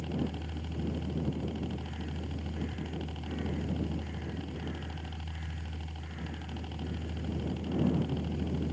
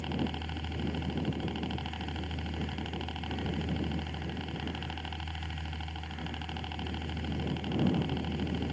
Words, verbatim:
(no speech)